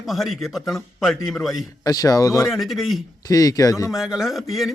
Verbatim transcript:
ਹਰੀਕੇ ਪੱਤਣ ਪਲਟੀ ਮਰਵਾਈ। ਅੱਛਾ, ਉਹ ਹਰਿਆਣੇ ਚ ਗਈ। ਠੀਕ ਹੈ ਜੀ। ਉਹਨੂੰ ਮੈਂ ਗੱਲ ਵੀ ਇਹ